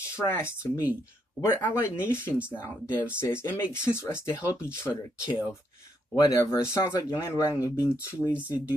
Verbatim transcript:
trash to me. We're allied nations now, Dev says. It makes sense for us to help each other, Kev. Whatever. It sounds like Yolanda Langley is being too lazy to do